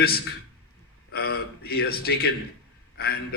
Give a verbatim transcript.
risk uh, he has taken, and